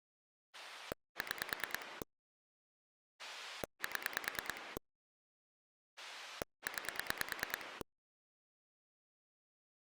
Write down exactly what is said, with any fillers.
(no speech)